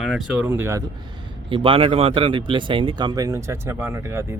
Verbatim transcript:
Bonnet షోరూమ్ది కాదు, ఈ bonnet మాత్రం రీప్లేస్ అయింది, కంపెనీ నుంచి వచ్చిన బానట్ కాదు ఇది.